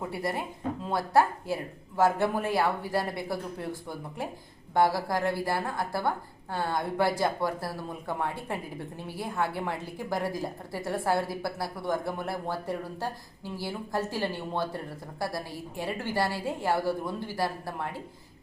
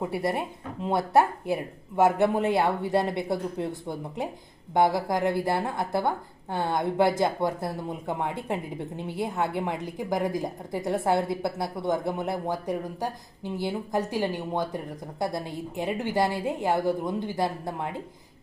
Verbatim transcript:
ಕೊಟ್ಟಿದ್ದಾರೆ ಮೂವತ್ತ ಎರಡು. ವರ್ಗಮೂಲ ಯಾವ ವಿಧಾನ ಬೇಕಾದರೂ ಉಪಯೋಗಿಸ್ಬೋದು ಮಕ್ಕಳೇ. ಭಾಗಾಕಾರ ವಿಧಾನ ಅಥವಾ ಅವಿಭಾಜ್ಯ ಅಪವರ್ತನದ ಮೂಲಕ ಮಾಡಿ ಕಂಡುಹಿಡಬೇಕು. ನಿಮಗೆ ಹಾಗೆ ಮಾಡಲಿಕ್ಕೆ ಬರೋದಿಲ್ಲ, ಅರ್ಥ ಆಯ್ತಲ್ಲ. ಸಾವಿರದ ಇಪ್ಪತ್ನಾಲ್ಕರದ್ದು ವರ್ಗಮೂಲ ಮೂವತ್ತೆರಡು ಅಂತ ನಿಮಗೇನು ಕಲ್ತಿಲ್ಲ ನೀವು ಮೂವತ್ತೆರಡರ ತನಕ. ಅದನ್ನು ಈ ಎರಡು ವಿಧಾನ ಇದೆ, ಯಾವುದಾದ್ರೂ ಒಂದು ವಿಧಾನದಿಂದ ಮಾಡಿ